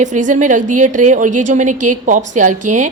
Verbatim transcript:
Freezer में रख दी है ट्रे। और ये जो मैंने केक पॉप्स तैयार किए हैं